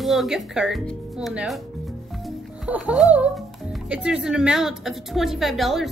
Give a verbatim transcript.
A little gift card, a little note. Ho ho! If there's an amount of twenty-five dollars